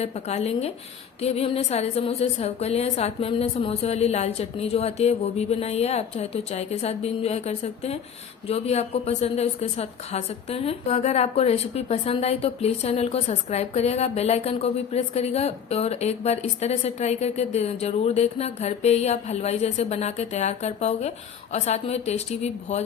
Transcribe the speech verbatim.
पका लेंगे। तो अभी हमने सारे समोसे सर्व कर लिए हैं। साथ में हमने समोसे वाली लाल चटनी जो आती है वो भी बनाई है। आप चाहे तो चाय के साथ भी इंजॉय कर सकते हैं, जो भी आपको पसंद है उसके साथ खा सकते हैं। तो अगर आपको रेसिपी पसंद आई तो प्लीज चैनल को सब्सक्राइब करिएगा, बेल आइकन को भी प्रेस करिएगा और एक बार इस तरह से ट्राई करके जरूर देखना। घर पे ही आप हलवाई जैसे बना के तैयार कर पाओगे और साथ में टेस्टी भी बहुत